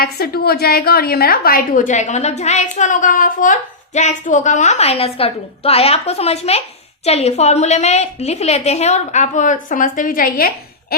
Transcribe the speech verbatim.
X to हो जाएगा और ये मेरा वाई टू हो जाएगा। मतलब जहां एक्स वन होगा वहां फोर, जहां एक्स टू होगा वहां माइनस का टू। तो आया आपको समझ में? चलिए फॉर्मूले में लिख लेते हैं और आप समझते भी जाइए।